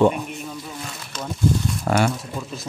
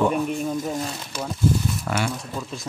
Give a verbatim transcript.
tinggi ingon po nga kuan. Mga supporters